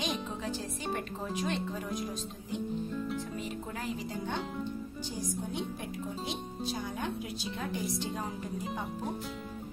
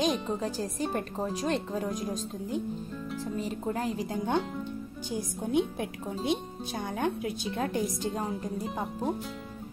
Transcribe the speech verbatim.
ఎక్కువగా చేసి పెట్టుకోవచ్చు, ఎక్కువ రోజులు వస్తుంది. సో మీరు కూడా ఈ విధంగా చేసుకొని పెట్టుకోండి. చాలా రుచిగా టేస్టీగా ఉంటుంది పప్పు.